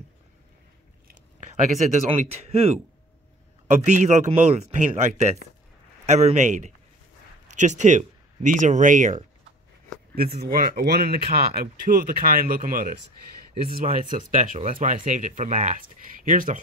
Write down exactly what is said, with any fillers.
Like I said, there's only two of these locomotives painted like this ever made. Just two. These are rare. This is one, one in the kind, two of the kind locomotives. This is why it's so special. That's why I saved it for last. Here's the